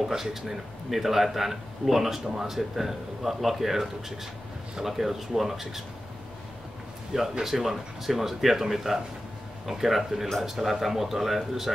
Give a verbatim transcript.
mukaisiksi, niin niitä lähdetään luonnostamaan sitten lakiehdotuksiksi ja lakiehdotusluonnoksiksi. Ja, ja silloin, silloin se tieto, mitä on kerätty, niin sitä lähdetään muotoilemaan